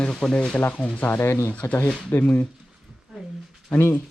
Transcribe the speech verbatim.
ทุกคนได้เอกลักษณ์ของสาแดงนี่เขาจะเฮ็ดด้วยมืออันนี้